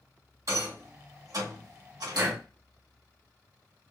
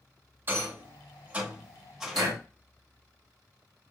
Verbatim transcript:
(no speech)